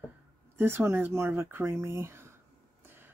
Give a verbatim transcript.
This one is more of a creamy.